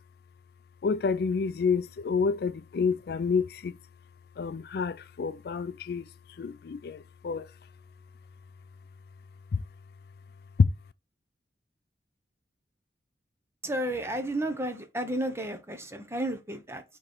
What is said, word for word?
What are the reasons or what are the things that makes it um, hard for boundaries to be enforced? Sorry, I did not get I did not get your question. Can you repeat that?